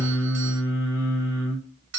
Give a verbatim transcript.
(no speech)